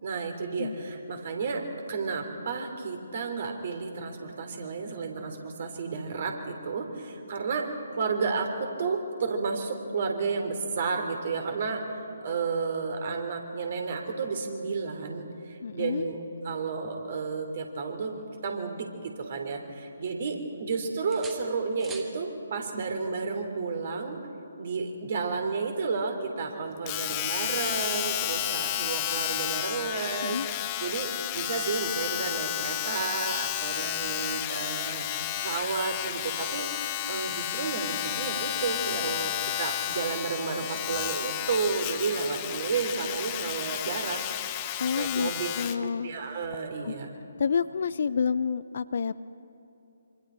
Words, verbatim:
Nah itu dia, makanya kenapa kita nggak pilih transportasi lain selain transportasi darat itu, karena keluarga aku tuh termasuk keluarga yang besar gitu ya karena, eee, anaknya nenek aku tuh ada sembilan dan Mhm. kalau, eee, tiap tahun tuh kita mudik gitu kan ya. Jadi justru serunya itu pas bareng-bareng pulang, di jalannya itu loh kita konvoi bareng-bareng, terus, eee, semua keluarga barengan. Mhm. Jadi bisa sih misalnya kita naik kereta atau naik, eee, pesawat gitu tapi, eee, justru yang seru ya itu yang kita jalan bareng-bareng pas pulangnya itu. Jadi ya nggak perlu wisatanya ke darat, Oh naik mobil gitu. sendiri heeh, iya. Tapi aku masih belum apa ya